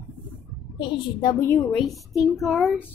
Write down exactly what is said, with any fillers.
H W racing cars.